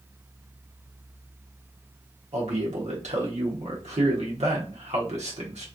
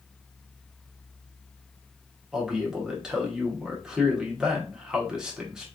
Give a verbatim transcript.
I'll be able to tell you more clearly then how this thing's